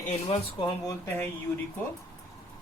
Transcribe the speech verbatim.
animals को हम बोलते हैं यूरिको